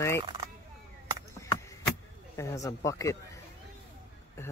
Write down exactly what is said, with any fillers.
It has a bucket.